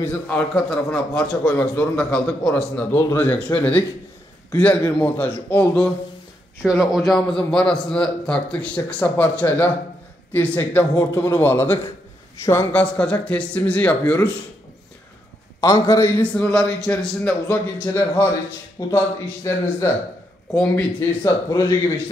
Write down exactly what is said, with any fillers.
Bizim arka tarafına parça koymak zorunda kaldık. Orasını da dolduracak söyledik. Güzel bir montaj oldu. Şöyle ocağımızın vanasını taktık. İşte kısa parçayla dirsekle hortumunu bağladık. Şu an gaz kaçak testimizi yapıyoruz. Ankara ili sınırları içerisinde uzak ilçeler hariç bu tarz işlerinizde kombi, tesisat, proje gibi işler